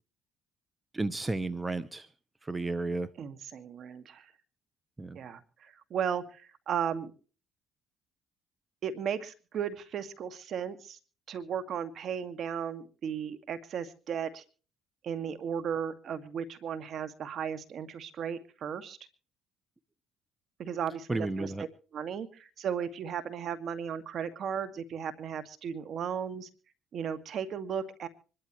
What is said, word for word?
insane rent for the area. Insane rent. Yeah. Yeah. Well, um it makes good fiscal sense to work on paying down the excess debt in the order of which one has the highest interest rate first, because What obviously do you that's mean gonna by save that? money. So if you happen to have money on credit cards, if you happen to have student loans, you know, take a look at